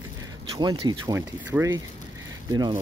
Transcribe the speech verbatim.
twenty twenty-three. Been on a